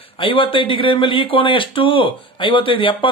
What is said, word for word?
ಐವತ್ತೈದು ಡಿಗ್ರಿ ಮೇಲೆ ಈ ಕೋನ ಎಷ್ಟು? ಐವತ್ತೈದು ಎಪ್ಪತ್ತು